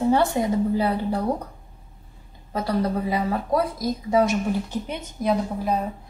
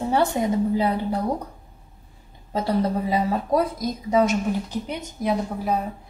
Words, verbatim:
мясо я добавляю туда лук, потом добавляю морковь, и когда уже будет кипеть, я добавляю